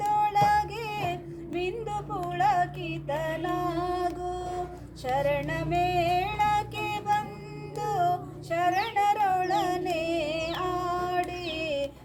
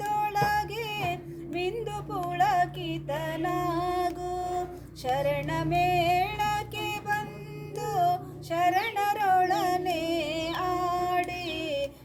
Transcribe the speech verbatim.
ಹೊತ್ತೊಳಗೆ ಬಿಂದು ಪುಳಕಿತನಾಗು ಶರಣ ಮೇಳಕ್ಕೆ ಬಂದು ಶರಣರೊಡನೆ